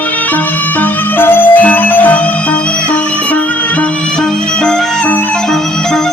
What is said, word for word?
(no speech)